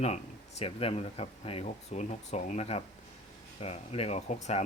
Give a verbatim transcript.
น้องเสียบแต้มนะครับให้หกศูนย์หกสองนะครับก็เรียกว่าหกสาม